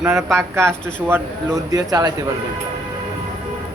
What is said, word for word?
আপনারা পাক্কা আটশো ওয়াট লোড দিয়ে চালাতে পারবেন।